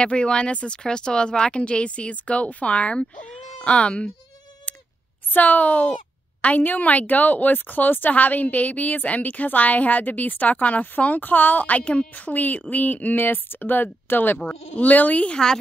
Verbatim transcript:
Everyone, this is Crystal with Rockin' J C's Goat Farm. Um, so I knew my goat was close to having babies, and because I had to be stuck on a phone call, I completely missed the delivery. Lily had